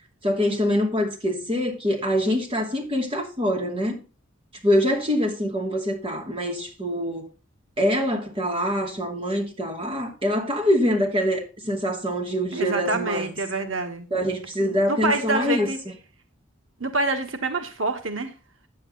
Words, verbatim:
Só que a gente também não pode esquecer que a gente tá assim porque a gente tá fora, né? Tipo, eu já tive assim como você tá, mas, tipo, ela que tá lá, sua mãe que tá lá, ela tá vivendo aquela sensação de o Dia das Exatamente, é Mães. verdade. Então a gente precisa dar No país atenção da a gente, isso. no país da gente sempre é mais forte, né?